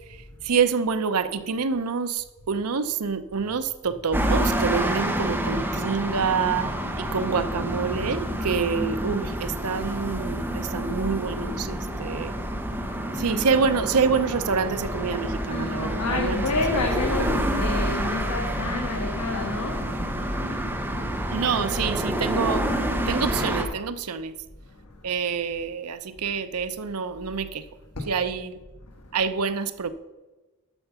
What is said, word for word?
sí es un buen lugar. Y tienen unos, unos, unos totopos que venden con tinga y con guacamole que uy, están, están muy buenos. Este, sí, sí hay, bueno, sí hay buenos restaurantes de comida mexicana. Ay, bueno, no, sí, sí, tengo, tengo opciones, tengo opciones. Eh, así que de eso no, no me quejo. Sí, hay, hay buenas propuestas.